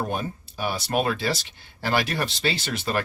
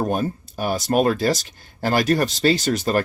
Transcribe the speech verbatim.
one, uh, smaller disc, and I do have spacers that I